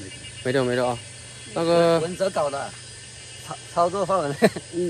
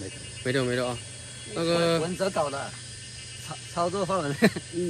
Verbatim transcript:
没丢没丢啊，那个文则搞的，操操作范围内。